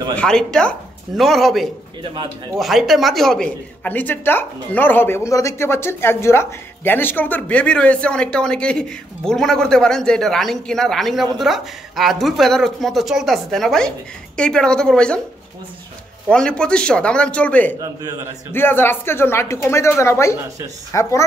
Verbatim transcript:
হাড়িটা নর হবে, ও হাড়িটা মাদি হবে আর নিচেরটা নর হবে। বন্ধুরা দেখতে পাচ্ছেন এক জোড়া ড্যানিশ কবুতর বেবি রয়েছে। অনেকটা অনেকেই ভুল মনে করতে পারেন যে এটা রানিং কিনা, রানিং না বন্ধুরা, আর দুই পেয়ারের মতো চলতে আছে, তাই না ভাই? এই পেয়ারটা কত পড়বে ভাইজান? অনলি পঁচিশশো। দাম দাম চলবে দুই হাজার আজকের জন্য, আর একটু কমে দেওয়া যায় না ভাই? হ্যাঁ, পনেরো